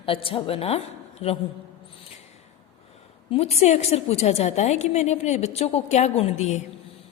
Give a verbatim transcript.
अच्छा बना रहूं। मुझसे अक्सर पूछा जाता है कि मैंने अपने बच्चों को क्या गुण दिए।